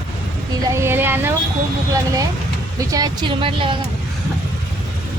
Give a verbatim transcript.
तिला येले आणलं खूप भूक लागले बिचारा चिरमडले बघा